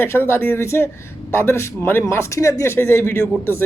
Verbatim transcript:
একসাথে দাঁড়িয়ে রয়েছে, তাদের মানে মাঝখানে দিয়ে সে যে ভিডিও করতেছে।